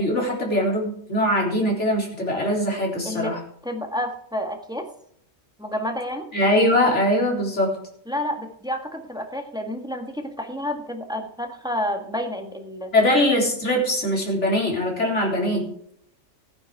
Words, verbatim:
بيقولوا حتى بيعملوا نوع عجينة كده مش بتبقى ألذ حاجة اللي الصراحة. بتبقى في اكياس مجمده يعني. ايوه ايوه بالظبط. لا لا، بت- دي اعتقد بتبقى فراخ، لان انت لما تيجي تفتحيها بتبقى الفرخه باينه ال... ال... ده ده الستريبس مش البانيه، انا بتكلم على البانيه.